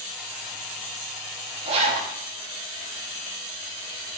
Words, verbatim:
(no speech)